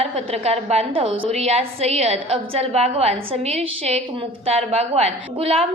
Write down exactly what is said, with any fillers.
पत्रकार बांधव, रियाज सय्यद, अफजल बागवान, समीर शेख, मुख्तार बागवान, गुलाम